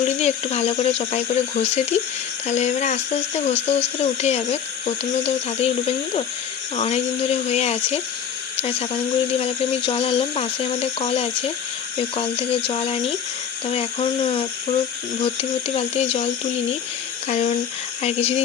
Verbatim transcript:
ছুরি দিয়ে একটু ভালো করে চপাই করে ঘষে দিই, তাহলে এবারে আস্তে আস্তে ঘষতে ঘষতে উঠে যাবে। প্রথমে তো তাড়াতাড়ি উঠবে কিন্তু অনেক দিন ধরে হয়ে আছে। সাবান গুঁড়ি দিয়ে ভালো করে আমি জল আনলাম, পাশে আমাদের কল আছে, ওই কল থেকে জল আনি। তবে এখন পুরো ভর্তি ভর্তি বালতি জল তুলিনি, কারণ আর কিছুদিন